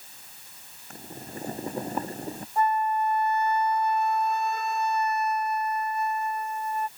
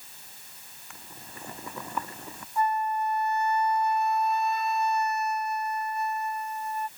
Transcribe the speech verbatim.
(no speech)